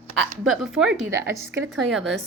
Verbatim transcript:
Uh, but before I do that, I just gotta tell y'all this.